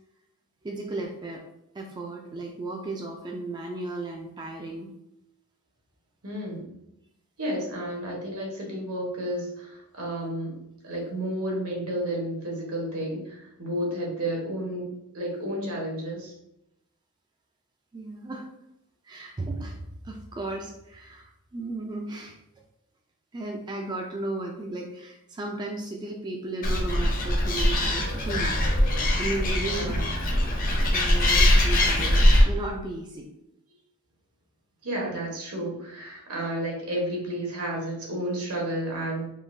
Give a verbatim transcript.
Physical effe- effort, like work, is often manual and tiring. Yes, and I think like city work is um like more mental than physical thing. Both have their own like own challenges. Yeah, of course. Mm. And I got to know one thing, like sometimes city people, you know, romanticize things. I mean, living uh, in a city side may not be easy. Yeah, that's true. Uh, like every place has its own struggle and